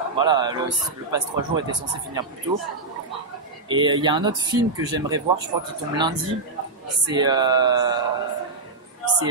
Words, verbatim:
Voilà, le, le passe trois jours était censé finir plus tôt. Et il y a un autre film que j'aimerais voir, je crois qu'il tombe lundi, c'est... Euh,